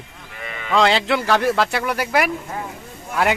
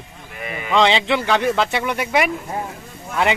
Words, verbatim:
ও একজন গাভী বাচ্চাগুলো দেখবেন আর